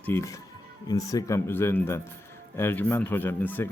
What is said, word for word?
değil. Instagram üzerinden Ercüment Hocam Instagram